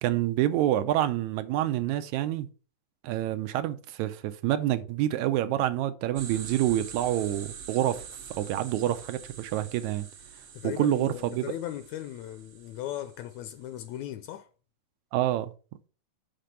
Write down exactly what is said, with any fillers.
كان بيبقوا عبارة عن مجموعة من الناس يعني. آه، مش عارف في, في, في مبنى كبير قوي، عبارة عن ان هو تقريبا بينزلوا ويطلعوا غرف او بيعدوا غرف، حاجات شبه شبه كده يعني. ده وكل تقريبا غرفة ده بيبقى تقريبا فيلم اللي هو كانوا مس- مسجونين صح؟ اه